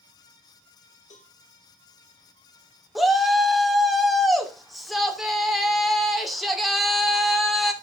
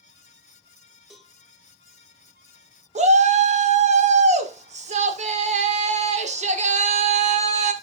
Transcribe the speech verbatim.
(no speech)